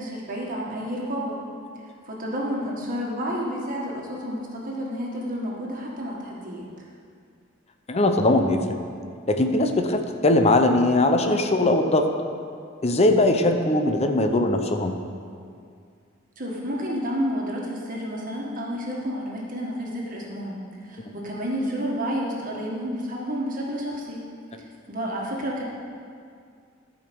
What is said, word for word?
البعيد عن أي رقابة، فالتضامن وانتشار الوعي بيساعد الأصوات المستقلة إن هي تفضل موجودة حتى مع التحديات. فعلا التضامن بيفرق، لكن في ناس بتخاف تتكلم علني علشان الشغل أو الضغط. إزاي بقى يشاركوا من غير ما يضروا نفسهم؟ شوف، ممكن يدعموا مبادرات في السر مثلا أو يشاركوا معلومات كده من غير ذكر اسمهم، وكمان ينشروا الوعي وسط قرايبهم وصحابهم بشكل شخصي. وبقى على فكرة